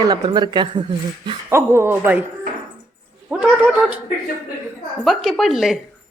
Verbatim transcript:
याला पण बरं का. अगो बाई उठ उठ उठ उठ बघ की पडले.